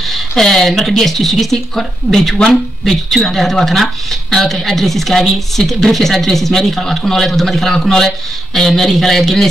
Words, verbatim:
marka D S two sixty page one page two and hada waa kana okay addresses kaagi previous addresses meelii kale aad ku nooleed wadamada kale aad ku nooleed meelii kale aad gelinaysaa